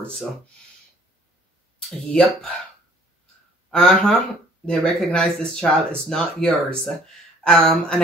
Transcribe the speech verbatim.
So, yep. Uh-huh. They recognize this child is not yours. Um, and